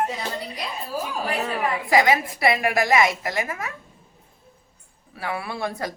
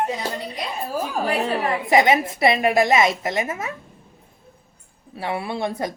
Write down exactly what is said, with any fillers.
seventh standard ಅಲ್ಲೇ ಆಯ್ತಲ್ಲ ನಮ್ಮ ನಮ್ಮಮ್ಮಂಗೆ ಒಂದ್ ಸ್ವಲ್ಪ